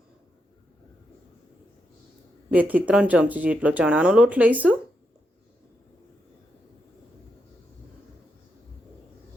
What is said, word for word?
બેથી ત્રણ ચમચી જેટલો ચણાનો લોટ લઈશું.